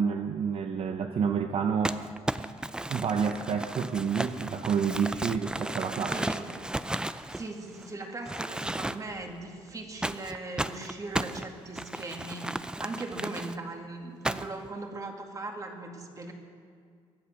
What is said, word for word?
nel latinoamericano varia spesso, quindi da come dici rispetto alla classe. Sì, sì, sì, la classe per me è difficile uscire da certi schemi, anche proprio mentali. Quando, quando ho provato a farla, come ti spiego,